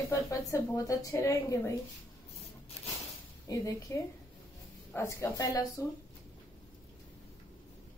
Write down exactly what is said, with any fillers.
Purpose से बहुत अच्छे रहेंगे भाई। ये देखिए आज का पहला सूट।